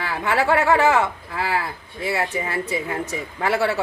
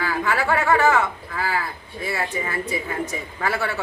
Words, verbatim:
হ্যাঁ ভালো করে করো। হ্যাঁ ঠিক আছে, হ্যান্ডশেক হ্যান্ডশেক ভালো করে করো।